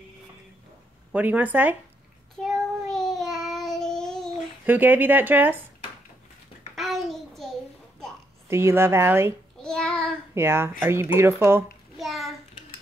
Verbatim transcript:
What do you want to say? Kill me, Allie. Who gave you that dress? Allie gave that. Do you love Allie? Yeah. Yeah. Are you beautiful? Yeah.